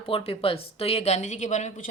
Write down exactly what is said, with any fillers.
पोर peoples. तो ये गांधी जी के बारे में पूछा